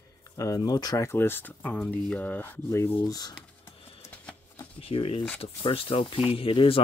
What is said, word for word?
Uh, no track list on the uh, labels. Here is the first L P. It is on